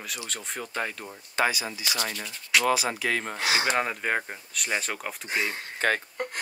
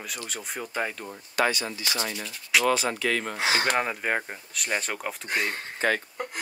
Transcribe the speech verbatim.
We hebben sowieso veel tijd door. Thijs aan het designen, Noah aan het gamen. Ik ben aan het werken. Slash ook af en toe gamen. Kijk.